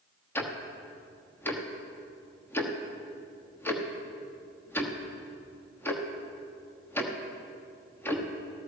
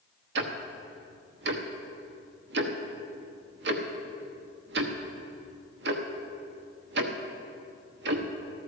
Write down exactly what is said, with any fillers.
(no speech)